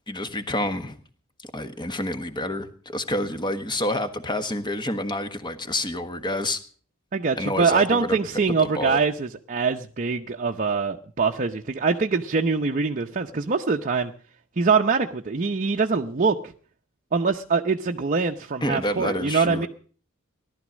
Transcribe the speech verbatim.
you just become like infinitely better just because you like you still have the passing vision, but now you could like just see over guys. I get you, but exactly I don't think seeing over guys is as big of a buff as you think. I think it's genuinely reading the defense because most of the time he's automatic with it. He he doesn't look unless uh, it's a glance from half that, court. That you know true. What I mean?